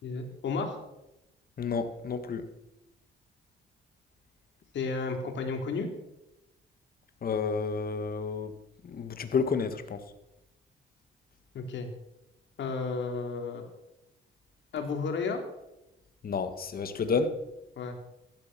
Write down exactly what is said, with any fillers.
Euh, Omar, Non, non plus. c'est un compagnon connu. Euh, Tu peux le connaître, je pense. Ok. Euh, Abu Huraira? Non, c'est- je te le donne. Ouais.